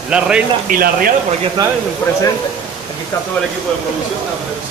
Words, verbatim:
La reina y la real, por aquí están en el presente. Aquí está todo el equipo de producción.